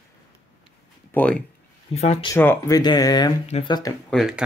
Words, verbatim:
Poi vi faccio vedere nel frattempo del canale